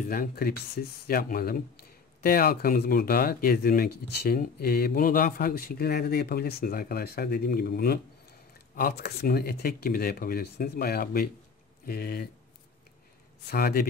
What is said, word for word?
O yüzden klipsiz yapmadım. D halkamız burada gezdirmek için. Ee, bunu daha farklı şekillerde de yapabilirsiniz arkadaşlar. Dediğim gibi bunu alt kısmını etek gibi de yapabilirsiniz. Bayağı bir e, sade bir